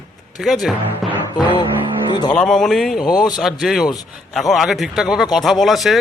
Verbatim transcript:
ঠিক আছে? তো তুই ধলা মামনি হোস আর যেই হোস, এখন আগে ঠিকঠাকভাবে কথা বলা শেখ।